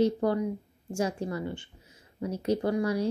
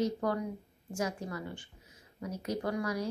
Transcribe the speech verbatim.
কৃপণ জাতি মানুষ, মানে কৃপণ মানে